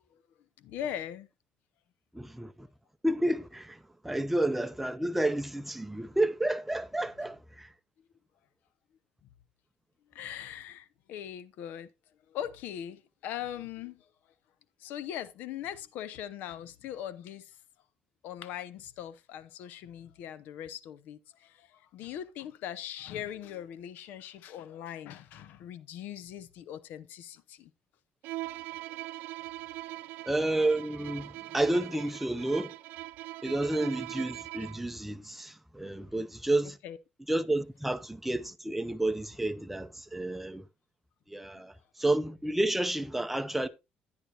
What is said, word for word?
Yeah. I do understand. Don't I listen to you? Hey, good. Okay. Um. So yes, the next question now, still on this online stuff and social media and the rest of it. Do you think that sharing your relationship online reduces the authenticity? Um, I don't think so. No, it doesn't reduce reduce it, um, but it just Okay. it just doesn't have to get to anybody's head that um, yeah, some relationship can actually